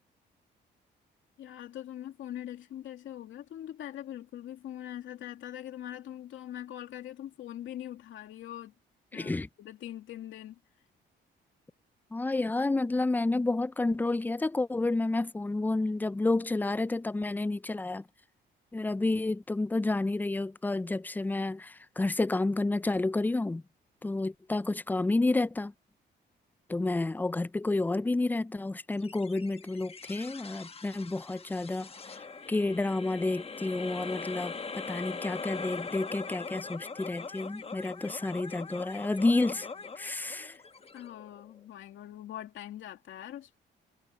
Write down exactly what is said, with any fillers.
यार तो तुम्हें फोन एडिक्शन कैसे हो गया? तुम तो पहले बिल्कुल भी फोन ऐसा रहता था कि तुम्हारा तुम तो मैं कॉल कर रही हूँ तुम फोन भी नहीं उठा रही हो। अ, तीन तीन दिन। हाँ यार, मतलब मैंने बहुत कंट्रोल किया था कोविड में। मैं फोन वोन जब लोग चला रहे थे तब मैंने नहीं चलाया। फिर अभी तुम तो जान ही रही हो क- जब से मैं घर से काम करना चालू करी हूँ तो इतना कुछ काम ही नहीं रहता। तो मैं और घर पे कोई और भी नहीं रहता। उस टाइम कोविड में तो लोग थे। और अब मैं बहुत ज्यादा के ड्रामा देखती हूँ और मतलब पता नहीं क्या क्या देख देख के क्या क्या सोचती रहती हूँ। मेरा तो सर ही दर्द हो रहा है। और रील्स। ओह माय गॉड, वो बहुत टाइम जाता है यार उस